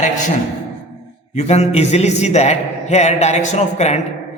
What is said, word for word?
direction. You can easily see that here direction of current